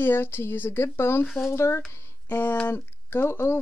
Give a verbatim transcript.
To use a good bone folder and go over